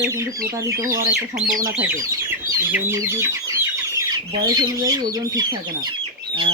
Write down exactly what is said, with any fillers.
কিন্তু প্রতারিত হওয়ার একটা সম্ভাবনা থাকে, যে মুরগির বয়স অনুযায়ী ওজন ঠিক থাকে না।